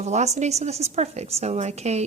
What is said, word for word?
velocity, so this is perfect. So my k